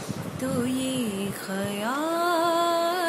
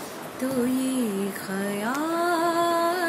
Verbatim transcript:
तो ये ख्याल